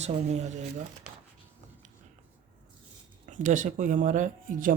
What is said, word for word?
समझ में आ जाएगा। जैसे कोई हमारा एग्जाम